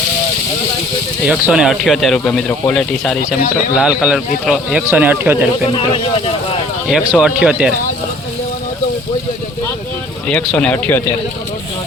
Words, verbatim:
એકસો ને અઠ્યોતેર રૂપિયા મિત્રો, ક્વોલિટી સારી છે મિત્રો, લાલ કલર મિત્રો એકસો ને અઠ્યોતેર રૂપિયા મિત્રો, એકસો અઠ્યોતેર એકસો ને અઠ્યોતેર